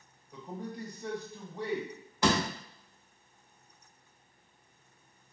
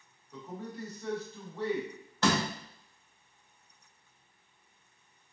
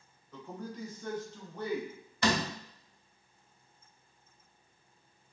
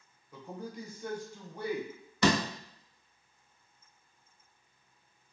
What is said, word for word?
The committee says to wait.